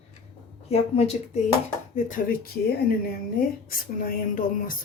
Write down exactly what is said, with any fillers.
Yapmacık değil ve tabii ki en önemli ıspanağın dolması.